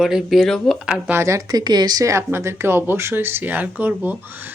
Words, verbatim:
পরে বেরোবো আর বাজার থেকে এসে আপনাদেরকে অবশ্যই শেয়ার করব